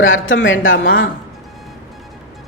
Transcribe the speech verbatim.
ஒரு அர்த்தம் வேண்டாமா?